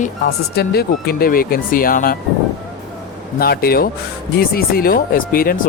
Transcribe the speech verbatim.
Assistant കുക്കിൻ്റെ വേക്കൻസിയാണ്. നാട്ടിലോ G C സിയിലോ experience